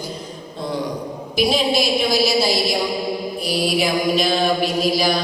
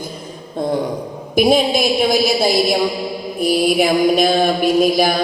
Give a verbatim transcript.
പിന്നെ എൻ്റെ ഏറ്റവും വലിയ ധൈര്യം ഈ രംന ബിനില